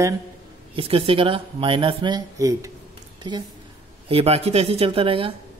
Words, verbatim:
Ten, इसके से करा माइनस में एट, ठीक है। ये बाकी तो ऐसे ही चलता रहेगा।